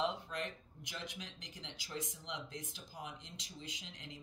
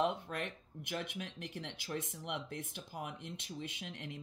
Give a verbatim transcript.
love, right? Judgment, making that choice in love based upon intuition and